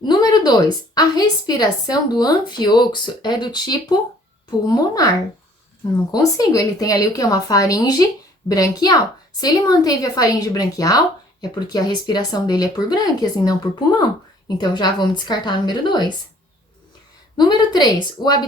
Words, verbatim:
Número dois, a respiração do anfioxo é do tipo pulmonar. Não consigo, ele tem ali o que? Uma faringe branquial. Se ele manteve a faringe branquial, é porque a respiração dele é por brânquias e não por pulmão. Então, já vamos descartar número dois. Número três, o habitat